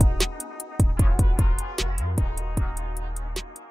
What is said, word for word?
(no speech)